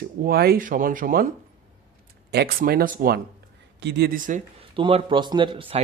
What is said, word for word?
Y সমান সমান x minus one কি দিয়ে দিছে তোমার প্রশ্নের